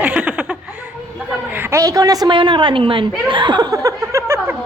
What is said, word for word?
Eh, ikaw na sumayo ng Running Man. Pero